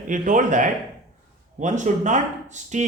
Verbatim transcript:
he told that one should not steal.